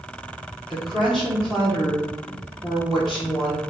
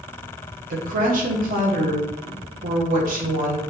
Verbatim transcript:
The crash and clatter were what she wanted.